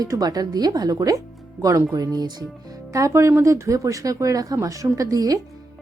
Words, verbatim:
একটু বাটার দিয়ে ভালো করে গরম করে নিয়েছি। তারপর এর মধ্যে ধুয়ে পরিষ্কার করে রাখা মাশরুমটা দিয়ে